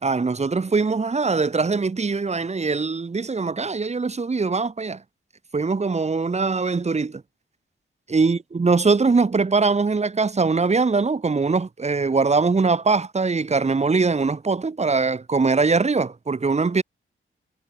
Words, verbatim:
Ay, nosotros fuimos, ajá, detrás de mi tío y vaina, y él dice como que, ah, ya yo lo he subido, vamos para allá. Fuimos como una aventurita. Y nosotros nos preparamos en la casa una vianda, ¿no? Como unos, eh, guardamos una pasta y carne molida en unos potes para comer allá arriba, porque uno empieza